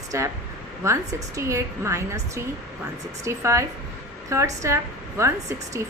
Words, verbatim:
step, one sixty-eight minus three, one sixty-five. Third step, one sixty-five